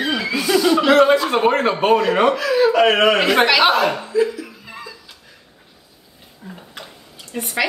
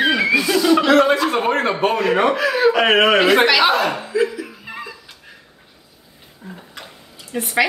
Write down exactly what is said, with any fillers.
It looked like she's avoiding the bone, you know? I know. It's like, ah! It's spicy.